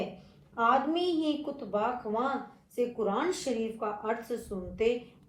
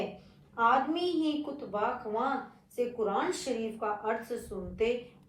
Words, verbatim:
आदमी ही कुतबा खवां से कुरान शरीफ का अर्थ सुनते